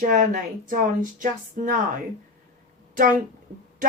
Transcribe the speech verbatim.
journey, darlings, just know, don't